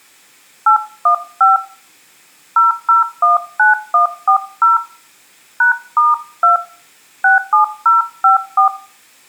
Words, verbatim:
(no speech)